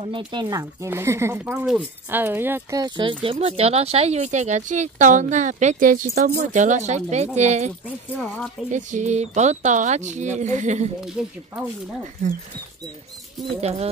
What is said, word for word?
nên tên nặng thì lấy cái bao luôn ờ ra cái cái chỉ mua chỗ lo sấy vui chơi cả chi to na bé chơi chỉ to mua chỗ lo sấy bé chơi bé chỉ bao to á chi